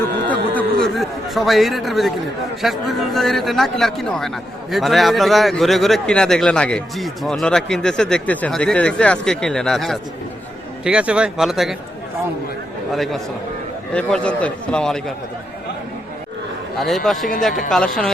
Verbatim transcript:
ঘুরতে ঘুরতে ঘুরতে সবাই এই রেটের বেঁধে কিনে, শেষ পর্যন্ত এই রেটে না কিনে আর কিনা হয় না। মানে আপনারা ঘুরে ঘুরে কিনা দেখলেন আগে, জি অন্যরা কিনতেছে দেখতেছেন, দেখতে দেখতে আজকে কিনলেন। আচ্ছা আচ্ছা ঠিক আছে ভাই, ভালো থাকেন। ওয়ালাইকুম আসসালাম। এই পর্যন্ত, আসসালামু আলাইকুম। আর এই পাশে কিন্তু একটা কালেকশন